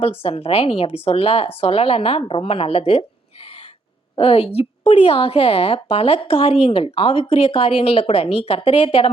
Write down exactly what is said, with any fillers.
எக்ஸாம்பிளுக்கு சொல்கிறேன், நீங்கள் அப்படி சொல்ல சொல்லலைன்னா ரொம்ப நல்லது. இப்படியாக பல காரியங்கள், ஆவிக்குரிய காரியங்களில் கூட நீ கர்த்தரையே தேட